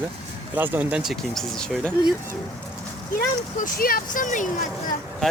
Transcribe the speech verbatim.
Biraz da önden çekeyim sizi şöyle. İrem koşu yapsana yumakla.